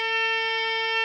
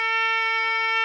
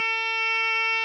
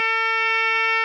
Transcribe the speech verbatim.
(no speech)